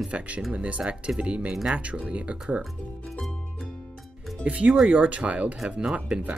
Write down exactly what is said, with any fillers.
infection when this activity may naturally occur. If you or your child have not been vaccinated,